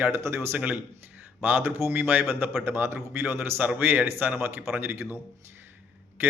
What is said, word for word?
അടുത്ത ദിവസങ്ങളിൽ മാതൃഭൂമിയുമായി ബന്ധപ്പെട്ട് മാതൃഭൂമിയിൽ വന്നൊരു സർവേയെ അടിസ്ഥാനമാക്കി പറഞ്ഞിരിക്കുന്നു,